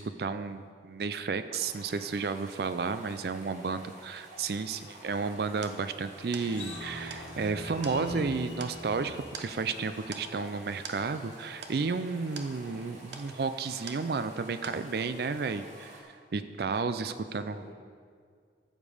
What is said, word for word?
escutar um NoFX, não sei se você já ouviu falar, mas é uma banda, sim, sim, é uma banda bastante é, famosa e nostálgica, porque faz tempo que eles estão no mercado, e um, um rockzinho, mano, também cai bem, né, velho, e tal, escutando